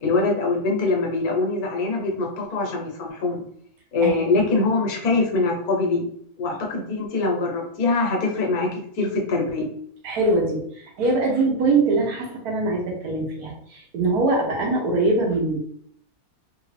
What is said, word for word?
الولد أو البنت لمّا بيلاقوني زعلانة بيتنططوا عشان يصالحوني، آآ لكن هو مش خايف من عقابي ليه، وأعتقد دي أنتِ لو جربتيها هتفرق معاكِ كتير في التربية. حلوة دي، هي بقى دي الpoint اللي أنا حاسة فعلًا عايزة أتكلم فيها، إن هو أبقى أنا قريبة منه.